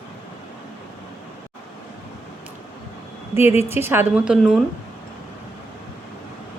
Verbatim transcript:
দিয়ে দিচ্ছি স্বাদ মতো নুন,